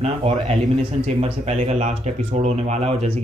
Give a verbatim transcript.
ना, और elimination chamber से पहले का लास्ट एपिसोड होने वाला है। और जैसे